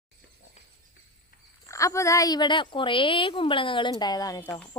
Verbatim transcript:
അപ്പോൾ ദാ ഇവിടെ കുറേ കുമ്പളങ്ങകൾ ഉണ്ടായതാണ് കേട്ടോ.